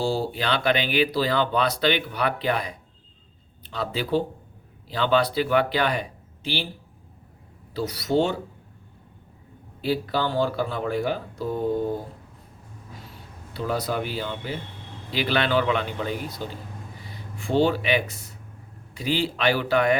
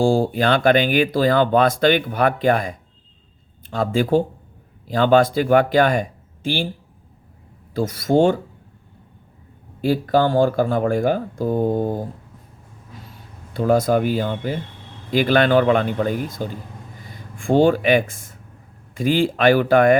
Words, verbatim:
तो यहाँ करेंगे तो यहाँ वास्तविक भाग क्या है, आप देखो यहाँ वास्तविक भाग क्या है तीन, तो फोर, एक काम और करना पड़ेगा, तो थोड़ा सा भी यहाँ पे एक लाइन और बढ़ानी पड़ेगी, sorry, four x three iota है